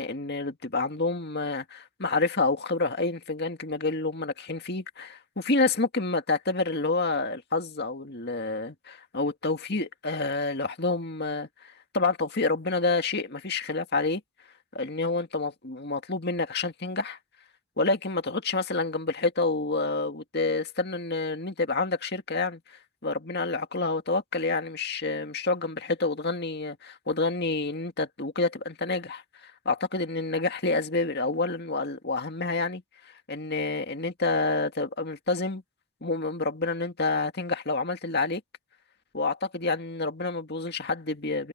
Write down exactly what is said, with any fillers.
إن بتبقى عندهم آه، معرفة أو خبرة في أيًا في كان المجال اللي هم ناجحين فيه، وفي ناس ممكن ما تعتبر اللي هو الحظ أو ال أو التوفيق آآ لوحدهم آه، طبعًا توفيق ربنا ده شيء ما فيش خلاف عليه، إن هو أنت مط مطلوب منك عشان تنجح، ولكن ما تقعدش مثلًا جنب الحيطة و وتستنى إن إن أنت يبقى عندك شركة يعني، فربنا قال اعقلها وتوكل يعني، مش مش تقعد جنب الحيطة وتغني وتغني إن أنت وكده تبقى أنت ناجح. أعتقد إن النجاح ليه أسباب أولًا وأل وأهمها يعني إن إن أنت تبقى ملتزم ومؤمن بربنا إن أنت هتنجح لو عملت اللي عليك، وأعتقد يعني إن ربنا ما بيظلمش حد ب